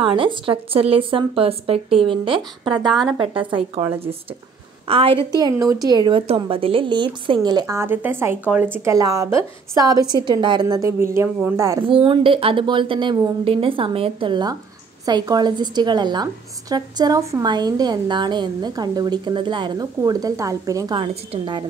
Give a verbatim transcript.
ആണ് സ്ട്രക്ചറലിസം പെർസ്പെക്റ്റീവിൻ്റെ പ്രധാനപ്പെട്ട സൈക്കോളജിസ്റ്റ്. ആയിരത്തി എണ്ണൂറ്റി എഴുപത്തി ഒമ്പതിൽ ലീപ്സിങ്ങിൽ ആദ്യത്തെ സൈക്കോളജിക്കൽ ലാബ് സ്ഥാപിച്ചിട്ടുണ്ടായിരുന്നത് വില്യം വൂണ്ടായിരുന്നു. വൂണ്ട് അതുപോലെ തന്നെ വൂണ്ടിൻ്റെ സമയത്തുള്ള സൈക്കോളജിസ്റ്റുകളെല്ലാം സ്ട്രക്ചർ ഓഫ് മൈൻഡ് എന്താണ് എന്ന് കണ്ടുപിടിക്കുന്നതിലായിരുന്നു കൂടുതൽ താല്പര്യം കാണിച്ചിട്ടുണ്ടായിരുന്നത്.